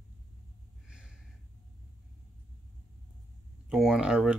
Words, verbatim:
the one I really